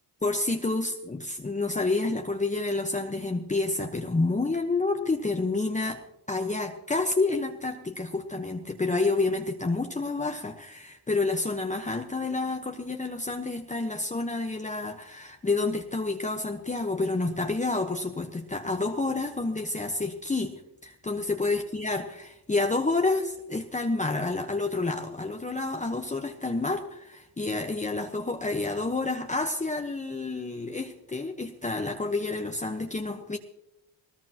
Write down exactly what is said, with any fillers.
Por si tú s- no sabías, la cordillera de los Andes empieza, pero muy al norte y termina allá, casi en la Antártica, justamente. Pero ahí obviamente está mucho más baja. Pero la zona más alta de la cordillera de los Andes está en la zona de la, de donde está ubicado Santiago, pero no está pegado, por supuesto. Está a dos horas donde se hace esquí, donde se puede esquiar. Y a dos horas está el mar, al, al otro lado. Al otro lado, a dos horas está el mar y a, y a las dos, ho- y a dos horas hacia el este está la cordillera de los Andes que nos divide.